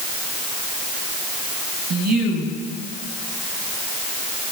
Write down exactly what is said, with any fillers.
You.